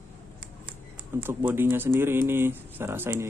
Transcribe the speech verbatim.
Untuk bodinya sendiri ini saya rasa ini